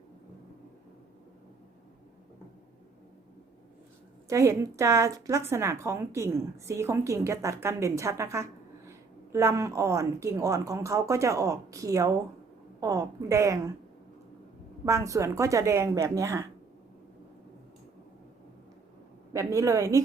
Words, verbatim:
จะเห็นจะลักษณะของกิ่งสีของกิ่งจะตัดกันเด่นชัดนะคะลำอ่อนกิ่งอ่อนของเขาก็จะออกเขียวออกแดงบางส่วนก็จะแดงแบบนี้ค่ะแบบนี้เลยนี่